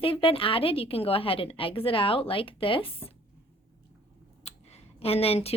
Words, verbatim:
they've been added, you can go ahead and exit out like this. And then to